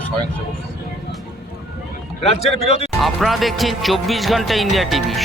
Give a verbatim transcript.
স্বয়ংসেবক। রাজ্যের বিরোধী। আপনারা দেখছেন চব্বিশ ঘন্টা ইন্ডিয়া টিভি।